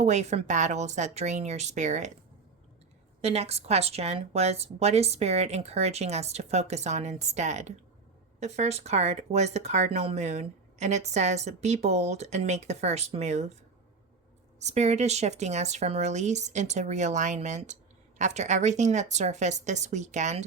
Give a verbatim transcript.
away from battles that drain your spirit. The next question was, what is Spirit encouraging us to focus on instead? The first card was the Cardinal Moon, and it says, be bold and make the first move. Spirit is shifting us from release into realignment. After everything that surfaced this weekend,